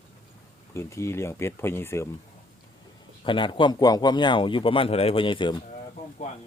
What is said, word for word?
พื้นที่เลี้ยงเป็ดพ่อใหญ่เสริมขนาดความกว้างความยาวอยู่ประมาณเท่าไรพ่อใหญ่เสริมความกว้าง